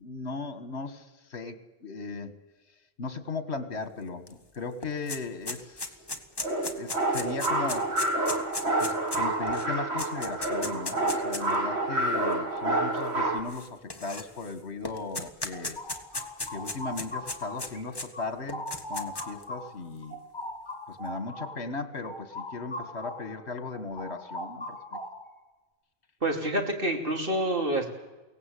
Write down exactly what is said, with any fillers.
no, no sé, eh, no sé cómo planteártelo. Creo que es, es- sería como, pues, como pedirte más consideración, ¿no? O sea, en verdad que somos muchos vecinos los afectados por el ruido que, que últimamente has estado haciendo hasta tarde con las fiestas y pues me da mucha pena, pero pues sí quiero empezar a pedirte algo de moderación al respecto. Pues fíjate que incluso